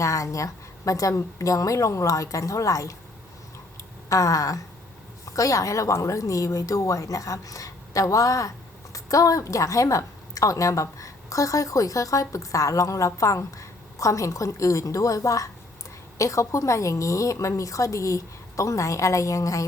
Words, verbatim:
งานเนี่ยมันจะยังไม่ลงรอยกันเท่าไหร่อ่าก็อยากให้ระวังเรื่องนี้ไว้ด้วยนะคะแต่ว่าก็อยากให้แบบออกแนวแบบค่อยๆคุยค่อยๆปรึกษาลองรับฟังความเห็นคนอื่นด้วยว่าเอ๊ะเขาพูดมาอย่างนี้มันมีข้อดีตรงไหนอะไรยังไง